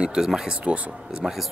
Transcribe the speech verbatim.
Es majestuoso, es majestuoso.